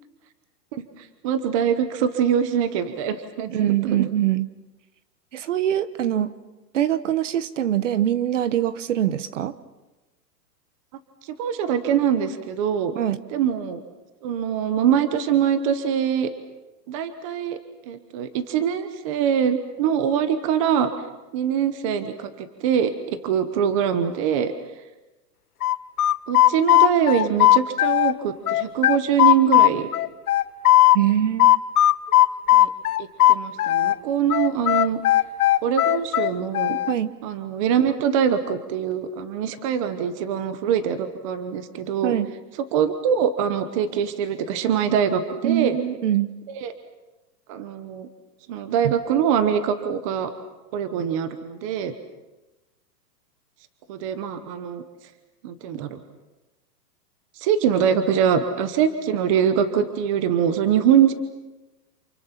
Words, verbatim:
まず大学卒業しなきゃみたいな感じだったんだ。うんうんうん。え、そういう、あの、大学のシステムでみんな留学するんですか？あ、希望者だけなんですけど、はい。でも、その、まあ、毎年毎年、だいたい、えっと、いちねん生の終わりからにねん生にかけていくプログラムで、うちの代よりめちゃくちゃ多くってひゃくごじゅうにんぐらいへえ。に行ってましたね。向こうの、あの、オレゴン州の、はい。あの、ウィラメット大学っていう、あの、西海岸で一番古い大学があるんですけど、はい。そこと、あの、提携してるっていうか、姉妹大学うんで、うん。で、あの、その大学のアメリカ校がオレゴンにあるので、そこで、まあ、あの、なんて言うんだろう。正規の大学じゃ、あ正規の留学っていうよりも、その日本人、